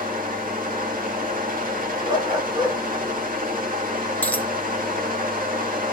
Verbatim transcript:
(no speech)